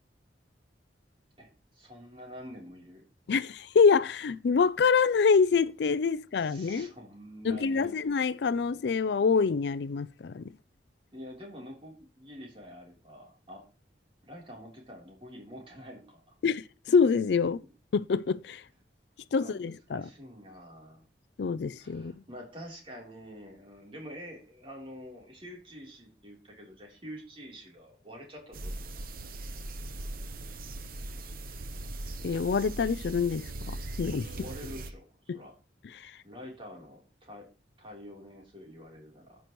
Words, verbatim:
え、そんな何年もいる？いや、わからない設定ですからね。そん抜け出なに。せない可能性は大いにありますからね。いや、でも、ノコギリさえあれば、あ、ライター持ってたらノコギリ持ってないのか。そうですよ。一つですから。難しいな。そうですよ。まあ確かに、うん、でも、え、あの、火打ち石って言ったけど、じゃあ火打ち石が割れちゃったらどうするの？え、割れたりするんですか？割れるでしょ、そら。ライターの耐耐用年数言われるなら。